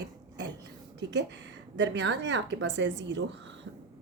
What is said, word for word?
L, ठीक है। दरमियान में आपके पास है ज़ीरो,